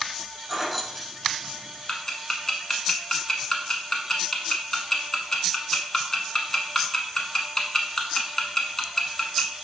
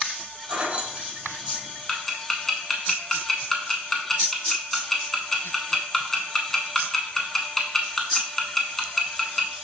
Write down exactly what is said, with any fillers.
(no speech)